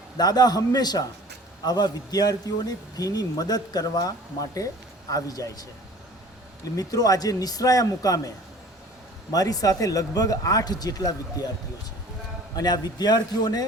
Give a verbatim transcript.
દાદા હંમેશા આવા વિદ્યાર્થીઓને ફીની મદદ કરવા માટે આવી જાય છે. એટલે મિત્રો, આજે નિસરાયા મુકામે મારી સાથે લગભગ આઠ જેટલા વિદ્યાર્થીઓ છે અને આ વિદ્યાર્થીઓને